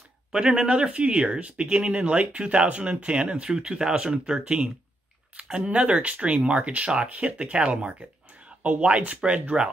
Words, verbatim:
But in another few years, beginning in late two thousand ten and through two thousand thirteen, another extreme market shock hit the cattle market, a widespread drought.